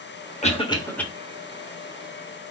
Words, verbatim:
(no speech)